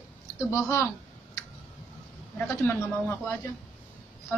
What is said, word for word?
Itu bohong. Mereka cuma nggak mau ngaku aja.